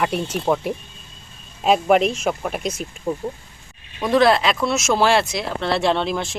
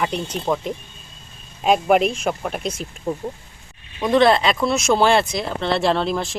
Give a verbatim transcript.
আট ইঞ্চি পটে একবারেই সব কটাকে শিফট করব। বন্ধুরা এখনও সময় আছে, আপনারা জানুয়ারি মাসে